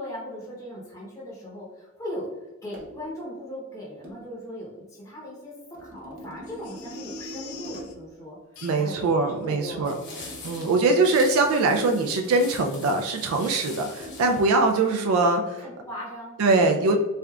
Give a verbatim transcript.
呀，或者说这种残缺的时候，会有给观众或者说给人们就是说有其他的一些思考，反而这种好像是有深度的，就是说，没呃，错儿没错儿。嗯，我觉得就是相对来说你是真诚的，是诚实的，但不要就是说太夸张。对，有